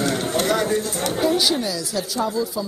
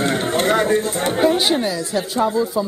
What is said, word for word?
Pensioners have traveled from